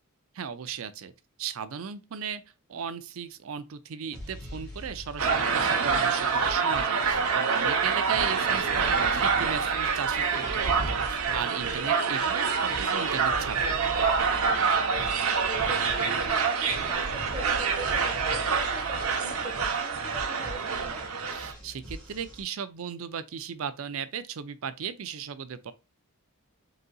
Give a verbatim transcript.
হ্যাঁ, অবশ্যই আছে। সাধারণ ফোনে one six one two three তে ফোন করে সরাসরি কৃষি পরামর্শ কিন্তু শোনা যায়। আর অনেক এলাকায় এসএমএস পাঠালে ফিরতি মেসেজ চাষের তথ্য পাওয়া যায়। আর ইন্টারনেট এগুলো সবকিছু ইন্টারনেট ছাড়া। সেক্ষেত্রে কৃষক বন্ধু বা কৃষি বাতায়ন অ্যাপে ছবি পাঠিয়ে বিশেষজ্ঞদের